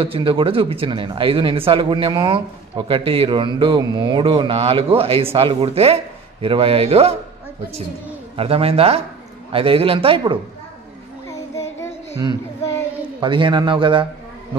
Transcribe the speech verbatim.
వచ్చిందో కూడా చూపించిన నేను. ఐదుని ఎన్నిసార్లు కూడినాము? ఒకటి, రెండు, మూడు, నాలుగు, ఐదు సార్లు కూడితే ఇరవై ఐదు వచ్చింది. అర్థమైందా? ఐదు ఐదులు ఎంత ఇప్పుడు? పదిహేను అన్నావు కదా.